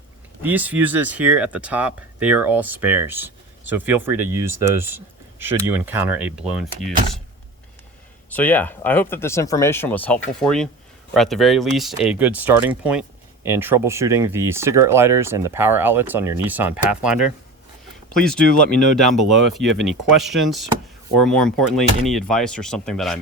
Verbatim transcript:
These fuses here at the top, they are all spares. So feel free to use those should you encounter a blown fuse. So yeah, I hope that this information was helpful for you, or at the very least a good starting point in troubleshooting the cigarette lighters and the power outlets on your Nissan Pathfinder. Please do let me know down below if you have any questions, or more importantly, any advice or something that I